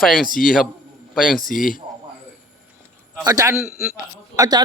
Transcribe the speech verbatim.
แฝงสีครับแฝงสีอาจารย์อาจารย์